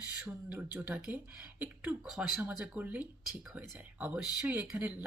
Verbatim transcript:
সৌন্দর্যটাকে একটু ঘষা মাজা করলেই ঠিক হয়ে যায়। অবশ্যই এখানে